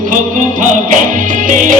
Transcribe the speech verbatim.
থাকতে